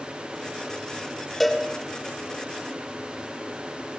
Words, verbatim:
(no speech)